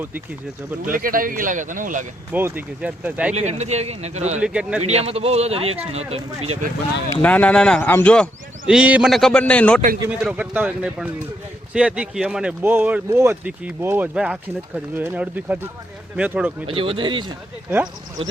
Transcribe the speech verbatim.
તીખી છે જબરદસ્ત. ડુપ્લિકેટ આવી ગઈ લાગે તને? એવું લાગે બહુ તીખી છે. ડુપ્લિકેટ નથી આવી ગઈ નકર ડુપ્લિકેટ નથી. વિડિયામાં તો બહુ જ્યાદા રિએક્શન હતો બીજા કંઈક બનાવે. ના ના ના ના આમ જો ઈ મને ખબર નહીં નોટંકી મિત્રો કરતા હોય કે નહીં પણ છે તીખી. અમને બહુ બહુ જ તીખી બહુ જ ભાઈ આખી નથી ખાધી એને અડધી ખાધી મેં થોડોક મિત્રો. હજી વધારી છે હે